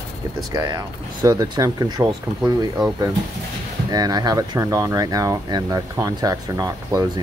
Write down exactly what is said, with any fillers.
get this guy out. So the temp control is completely open, and I have it turned on right now, and the contacts are not closing.